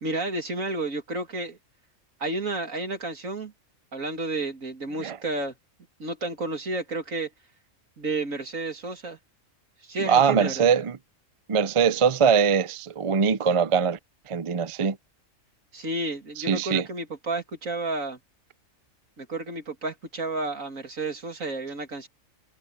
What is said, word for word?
Mira, decime algo, yo creo que hay una, hay una canción, hablando de, de, de música no tan conocida, creo que de Mercedes Sosa. Sí, es Ah, argentina, ¿verdad? Mercedes, Mercedes Sosa es un ícono acá en la Argentina, sí. Sí, yo me Sí, acuerdo sí. que mi papá escuchaba, me acuerdo que mi papá escuchaba a Mercedes Sosa y había una canción